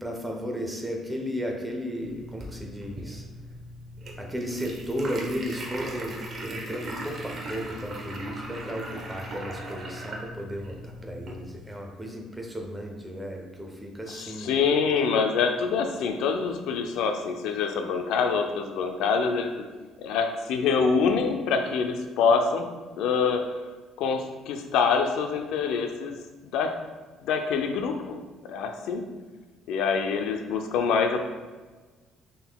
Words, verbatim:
para favorecer aquele, aquele, como se diz, aquele setor ali, eles foram entrando pouco a pouco para a política, para ocupar aquela exposição, para poder votar para eles. É uma coisa impressionante, velho, que eu fico assim. Sim, mas é tudo assim, todos os políticos são assim, seja essa bancada, outras bancadas, eles se reúnem para que eles possam uh, conquistar os seus interesses da, daquele grupo. É assim. E aí eles buscam mais